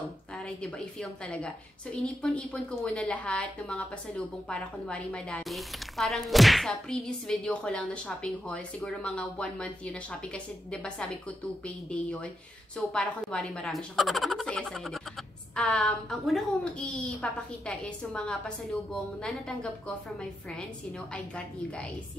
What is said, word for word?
Taray, diba? I-film talaga. So, inipon-ipon ko muna lahat ng mga pasalubong para kunwari madami. Parang sa previous video ko lang na shopping haul, siguro mga one month yun na shopping kasi diba sabi ko two payday yun. So, para kunwari marami siya. Kunwari, ang saya-saya din. Um, ang una kong ipapakita is yung mga pasalubong na natanggap ko from my friends. You know, I got you guys.